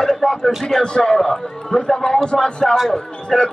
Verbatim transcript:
Le porte Julien sort. Nous avons Ousmane Sao. C'est le